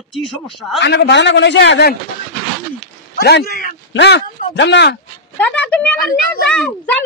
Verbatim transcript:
কি সমস্যা আমাকে ভাড়া না কোন এসে আসেন যান না যান না দাদা তুমি আমার নিয়ে যাও